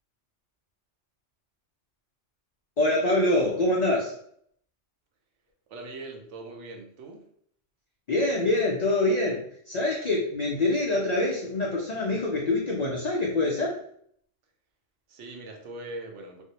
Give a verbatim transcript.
Hola Pablo, ¿cómo andás? Hola Miguel, todo muy bien. ¿Tú? Bien, bien, todo bien. ¿Sabés que me enteré la otra vez? Una persona me dijo que estuviste en Buenos Aires, ¿puede ser? Sí, mira, estuve, bueno,